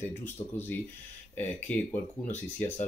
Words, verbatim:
è giusto così eh, che qualcuno si sia salvato